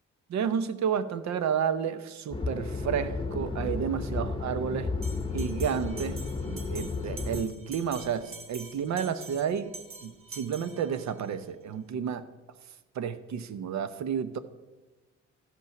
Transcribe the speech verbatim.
Es un sitio bastante agradable, súper fresco, hay demasiados árboles gigantes. Este, el clima, o sea, el clima de la ciudad ahí simplemente desaparece. Es un clima fresquísimo, da frío y todo.